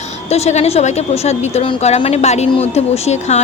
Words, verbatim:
তো সেখানে সবাইকে প্রসাদ বিতরণ করা, মানে বাড়ির মধ্যে বসিয়ে খাওয়া